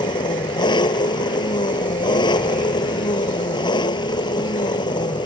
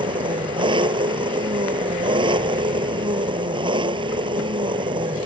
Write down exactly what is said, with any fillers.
(no speech)